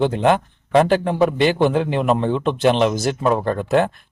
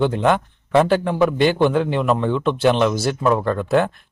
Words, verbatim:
ಸಿಗೋದಿಲ್ಲ. Contact number ಬೇಕು ಅಂದರೆ ನೀವು ನಮ್ಮ ಯೂಟ್ಯೂಬ್ ಚಾನಲ್ ವಿಸಿಟ್ ಮಾಡಬೇಕಾಗುತ್ತೆ.